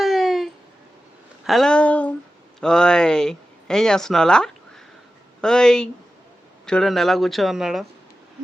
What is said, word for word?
Hello ఓయ్ ఏం చేస్తున్నావులా? ఓయ్ చూడండి ఎలా కూర్చో ఉన్నాడు.